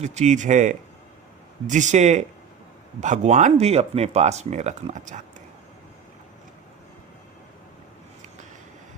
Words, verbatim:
चीज है जिसे भगवान भी अपने पास में रखना चाहते हैं।